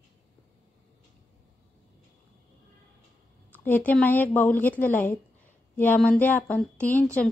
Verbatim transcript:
येथे मी एक बाउल घेतलेला आहे. यामध्ये आपण तीन चमचे